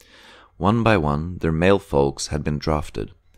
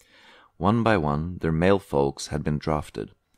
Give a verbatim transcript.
One by one their male folks had been drafted,